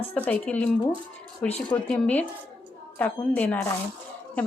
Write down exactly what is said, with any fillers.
मस्तपैकी लिंबू थोडीशी कोथिंबीर टाकून देणार आहे.